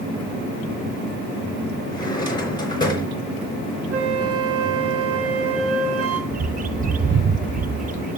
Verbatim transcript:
(no speech)